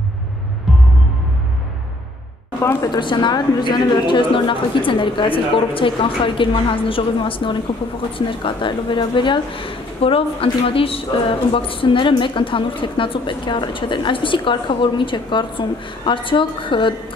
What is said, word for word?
Պարոն Պետրոսյան, Արադ Միրզոյանը վերջերս նոր նախագիծ է ներկայացել կոռուպցիայի կանխարգելման հանձնաժողովի մասին օրենքով փոփոխություններ կատարելու վերաբերյալ, որով ընդդիմադիր խմբակցությունները մեկ ընդհանուր թեկնածու պետք է առաջադրեն։ Այսպիսի կարգավորում ինչ է կարծում, արդյոք